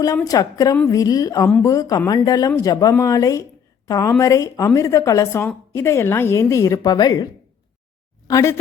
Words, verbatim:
மூலம், சக்கரம், வில், அம்பு, கமண்டலம், ஜபமாலை, தாமரை, அமிர்த கலசம் இதையெல்லாம் ஏந்தி இருப்பவள். அடுத்த